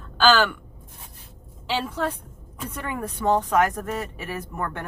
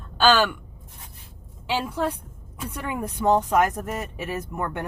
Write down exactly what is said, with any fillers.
Um, and plus, considering the small size of it, it is more beneficial